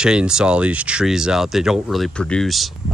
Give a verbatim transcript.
chainsaw these trees out. They don't really produce